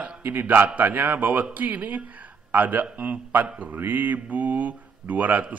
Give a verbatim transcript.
ini datanya bahwa kini ada empat ribu dua ratus